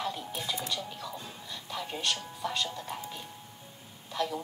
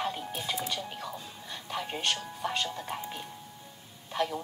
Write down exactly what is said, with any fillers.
他里面这个真理后，他人生发生了改变。他永